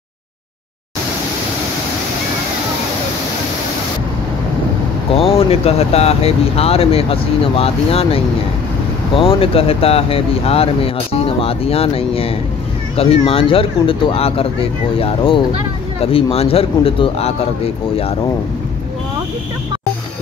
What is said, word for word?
कौन कहता है बिहार में हसीन वादियाँ नहीं हैं, कौन कहता है बिहार में हसीन वादियाँ नहीं हैं। कभी मांझर कुंड तो आकर देखो यारो, कभी मांझर कुंड तो आकर देखो यारों।